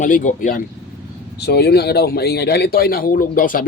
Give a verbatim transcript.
maligo. Yan. So yun nga daw, maingay. Dahil ito ay nahulog daw, sabi